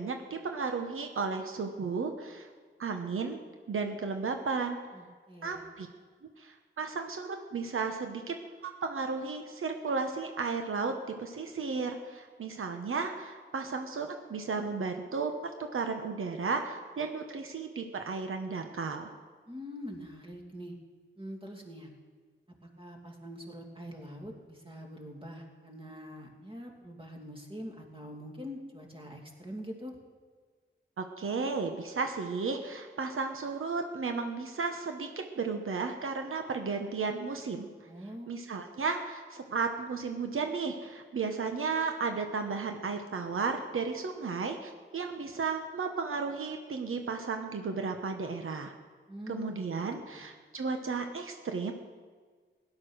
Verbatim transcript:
banyak dipengaruhi oleh suhu, angin, dan kelembapan. Oke. Tapi pasang surut bisa sedikit mempengaruhi sirkulasi air laut di pesisir. Misalnya, pasang surut bisa membantu pertukaran udara dan nutrisi di perairan dangkal. Hmm, menarik nih. Hmm, terus nih ya, apakah pasang surut air laut bisa berubah karena ya perubahan musim atau mungkin cuaca ekstrim gitu? Oke, bisa sih. Pasang surut memang bisa sedikit berubah karena pergantian musim. Oh, Misalnya, saat musim hujan nih, biasanya ada tambahan air tawar dari sungai yang bisa mempengaruhi tinggi pasang di beberapa daerah. hmm, Kemudian, gitu. cuaca ekstrim